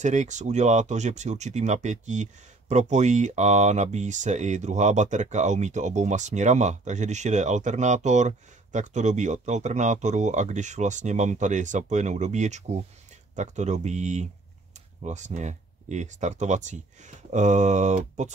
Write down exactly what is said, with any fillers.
Cyrix udělá to, že při určitým napětí propojí a nabíjí se i druhá baterka a umí to obouma směrama. Takže když jede alternátor, tak to dobíjí od alternátoru, a když vlastně mám tady zapojenou dobíječku, tak to dobíjí vlastně i startovací.